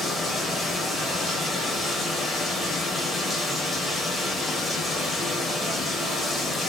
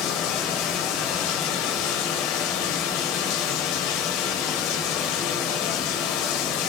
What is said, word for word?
(no speech)